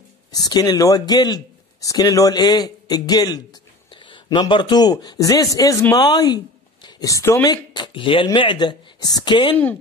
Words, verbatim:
سكين اللي هو الجلد، سكين اللي هو الايه؟ الجلد. نمبر اتنين this is my stomach اللي هي المعدة، skin